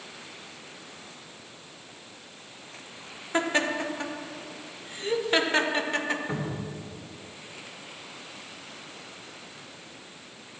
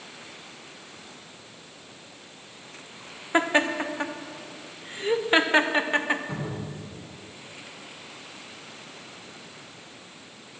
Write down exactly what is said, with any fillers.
(no speech)